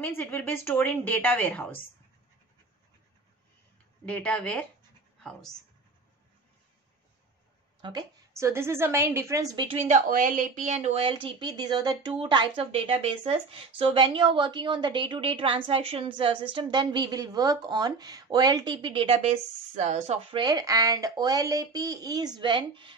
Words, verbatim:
means it will be stored in data warehouse. Data warehouse. Okay. So this is the main difference between the O L A P and O L T P. These are the two types of databases. So when you are working on the day-to-day transactions uh, system, then we will work on O L T P database uh, software, and O L A P is when